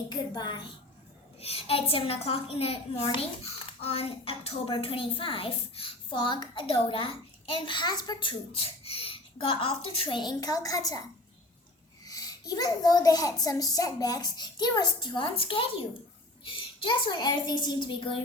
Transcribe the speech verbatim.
Goodbye. At seven o'clock in the morning on October twenty-fifth, Fogg, Adota, and Passepartout got off the train in Calcutta. Even though they had some setbacks, they were still on schedule. Just when everything seemed to be going